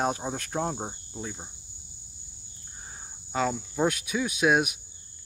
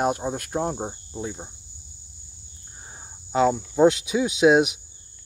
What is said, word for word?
are the stronger believer. Um, verse two says,